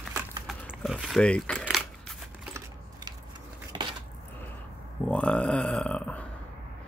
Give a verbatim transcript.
a fake. Wow.